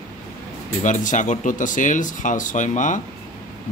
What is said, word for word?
এবার যদি আগরটা असेल हा ছয় मा